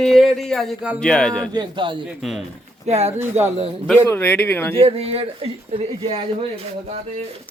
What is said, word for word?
rate ਹੀ ਅੱਜ ਕੱਲ ਵੇਖਦਾ ਜੀ ਕਹਿ ਦੀ ਗੱਲ ਬਿਲਕੁਲ ਰੇਟ ਹੀ ਵਿਕਣਾ ਜੀ ਜੇ ਰੇਟ ਜਾਇਜ਼ ਹੋਏਗਾ ਤੇ